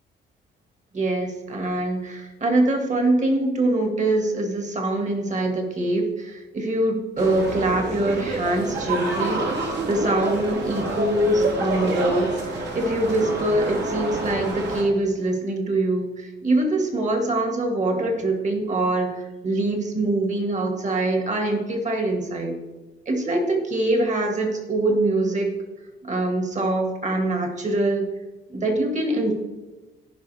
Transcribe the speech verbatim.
Yes, and another fun thing to notice is the sound inside the cave. If you uh, clap your hands gently, the sound echoes on the walls. If you whisper, it seems like the cave is listening to you. Even the small sounds of water dripping or leaves moving outside are amplified inside. It's like the cave has its own music, um, soft and natural, that you can